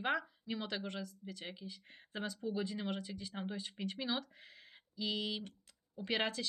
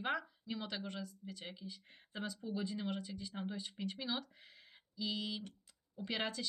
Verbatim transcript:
mimo tego, że wiecie, jakieś zamiast pół godziny możecie gdzieś tam dojść w pięć minut i upieracie